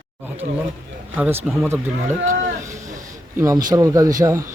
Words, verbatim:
Hafez Mohammad Abdul Malik, Imam সরুল Kazi Shah